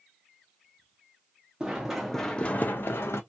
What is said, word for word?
(no speech)